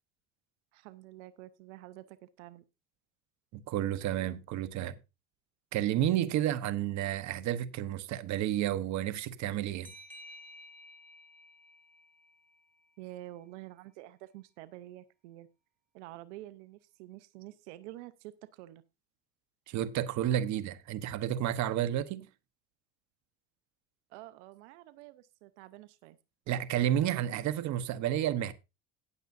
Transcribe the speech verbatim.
الحمد لله كويس، ازي حضرتك انت عامل ايه؟ كله تمام كله تمام. كلميني كده عن أهدافك المستقبلية ونفسك تعملي إيه؟ يا والله انا عندي اهداف مستقبليه كتير. العربيه اللي نفسي نفسي نفسي اجيبها تويوتا كرولا. تويوتا كرولا جديدة، أنت حضرتك معاكي عربية دلوقتي؟ اه اه معايا عربيه بس تعبانه شويه. لا، كلميني عن أهدافك المستقبلية المهنية.